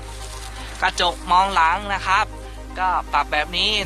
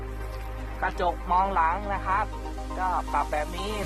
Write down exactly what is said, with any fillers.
กระจกมองหลังนะครับก็ปรับแบบนี้